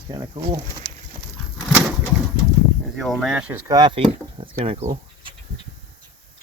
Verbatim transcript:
It's kind of cool. There's the old Nash's coffee. That's kind of cool.